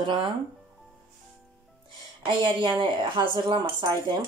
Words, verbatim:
Eğer yani hazırlamasaydım